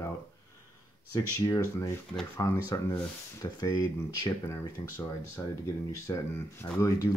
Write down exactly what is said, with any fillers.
about six years and they, they're finally starting to, to fade and chip and everything, so I decided to get a new set, and I really do